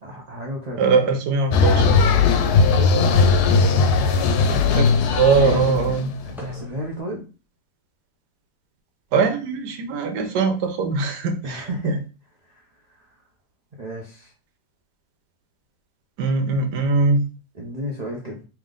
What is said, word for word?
حاجة وتلاتين. ألف وتسعمية وحداشر. اه اه تحسبها لي طيب؟ اه يعني ماشي ما جت فاهم تاخدها. ماشي. م- م- م. اديني سؤال كده.